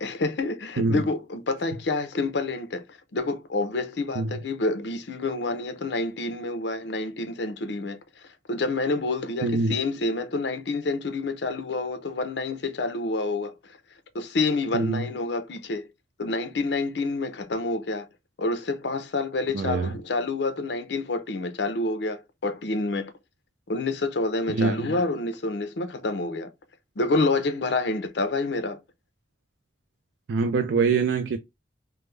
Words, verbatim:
हुँ, देखो, पता है क्या है, सिंपल हिंट है। देखो, ऑब्वियस सी हुँ, बात है कि ब बीसवीं में हुआ नहीं है तो नाइनटीन में हुआ है, नाइनटीन सेंचुरी में। तो जब मैंने बोल दिया कि हुँ, सेम सेम है तो नाइनटीन सेंचुरी में चालू हुआ होगा तो नाइनटीन से चालू हुआ होगा। तो सेम ही हुँ, नाइनटीन होगा पीछे। तो नाइनटीन नाइनटीन में खत्म हो गया और उससे पाँच साल पहले अरे! चालू चालू हुआ तो नाइनटीन फ़ोर्टी में चालू हो गया, फ़ोर्टीन में। उन्नीस सौ चौदह में चालू हुआ और उन्नीस सौ उन्नीस में खत्म हो गया। देखो, लॉजिक भरा हिंट था भाई मेरा। हाँ, बट वही है ना कि